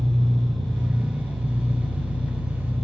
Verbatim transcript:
(no speech)